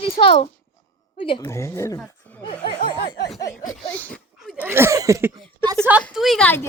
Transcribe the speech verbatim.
দিছো ওই দে ওই ওই ওই ওই ওই ওই সব তুই গাই দে